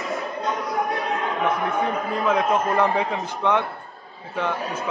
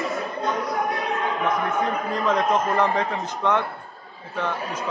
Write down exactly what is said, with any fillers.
מכניסים פנימה לתוך אולם בית המשפט את המשפט